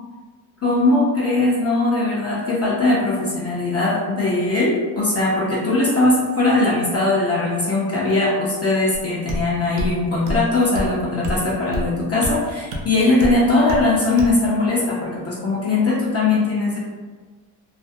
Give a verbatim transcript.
¿Cómo crees? No, de verdad, qué falta de profesionalidad de él. O sea, porque tú le estabas fuera de la amistad o de la relación que había, ustedes eh, tenían ahí un contrato, o sea, lo contrataste para lo de tu casa, y ella tenía toda la razón en estar molesta, porque pues como cliente tú también tienes